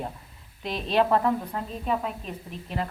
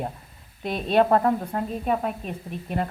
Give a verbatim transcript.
ਤੇ ਇਹ ਆਪਾਂ ਤੁਹਾਨੂੰ ਦੱਸਾਂਗੇ ਕਿ ਆਪਾਂ ਕਿਸ ਤਰੀਕੇ ਨਾਲ